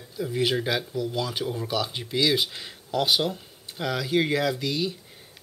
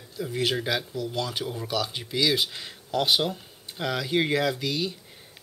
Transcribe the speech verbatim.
of user that will want to overclock G P Us. Also, uh, here you have the